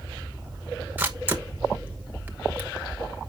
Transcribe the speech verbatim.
(no speech)